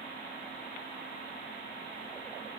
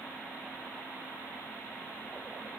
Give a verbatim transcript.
(no speech)